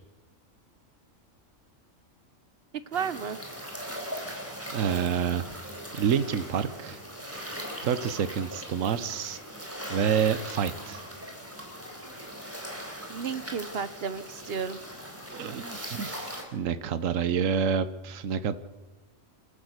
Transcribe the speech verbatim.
İlk var mı? Ee, Linkin Park, thirty Seconds to Mars ve Fight. Linkin Park demek istiyorum. Ne kadar ayıp. Ne kadar...